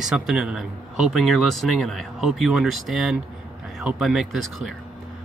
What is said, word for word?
Something, and I'm hoping you're listening, and I hope you understand. I hope I make this clear.